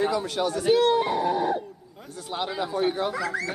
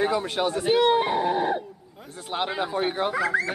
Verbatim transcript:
There you go, Michelle. Is this, yeah. Is this loud enough for you, girl?